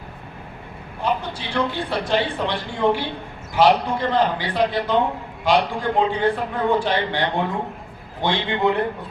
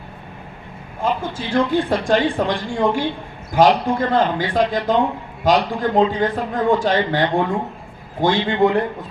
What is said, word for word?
आपको चीजों की सच्चाई समझनी होगी। फालतू के, मैं हमेशा कहता हूँ, फालतू के मोटिवेशन में वो चाहे मैं बोलूँ, कोई भी बोले,